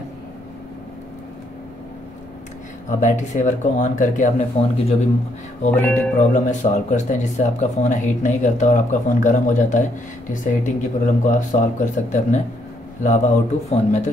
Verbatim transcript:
आप battery saver को on करके अपने फ़ोन की जो भी ओवर हीटिंग प्रॉब्लम है सॉल्व करते हैं, जिससे आपका फ़ोन हीट नहीं करता और आपका फ़ोन गर्म हो जाता है, जिससे हीटिंग की प्रॉब्लम को आप सॉल्व कर सकते हैं अपने लावा ओ टू फ़ोन में। तो